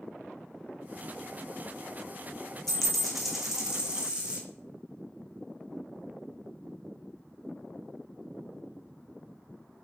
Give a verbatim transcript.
(no speech)